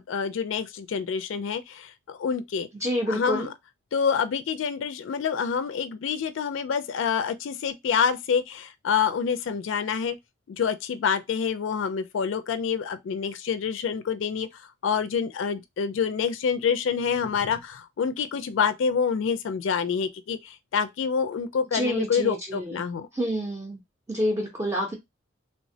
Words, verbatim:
अ, जो next generation है अ, उनके। जी, बिल्कुल। हम तो अभी की जनरेशन मतलब हम एक ब्रिज है तो हमें बस अ, अच्छे से प्यार से अ, उन्हें समझाना है, जो अच्छी बातें हैं वो हमें फॉलो करनी है, अपनी नेक्स्ट जनरेशन को देनी है और जो अ, जो नेक्स्ट जनरेशन है हमारा, उनकी कुछ बातें वो उन्हें समझानी है क्योंकि ताकि वो उनको करने में जी, कोई जी, जी। रोक-टोक ना हो। हुँ। जी, बिल्कुल, आप